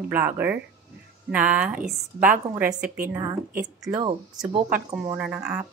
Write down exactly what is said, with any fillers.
vlogger na is bagong recipe ng itlog. Subukan ko muna ng app.